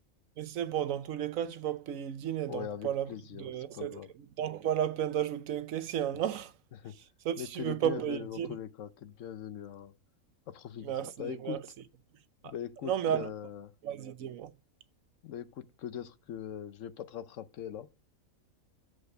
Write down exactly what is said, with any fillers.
Mais c'est bon, dans tous les cas, tu vas payer le dîner, Ouais, donc pas avec la peine plaisir, de, c'est pas cette- grave. donc pas la peine d'ajouter une question, non? Sauf Mais si tu t'es le veux pas payer bienvenu le dans tous dîner. les cas, t'es le bienvenu à, à profiter de ça. Bah Merci, écoute, merci. Ah, bah non, écoute, mais alors, euh, vas-y, dis-moi. bah écoute, peut-être que je vais pas te rattraper là.